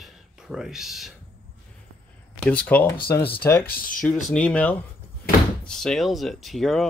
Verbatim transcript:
price. Give us a call, send us a text, shoot us an email. Sales at Tierra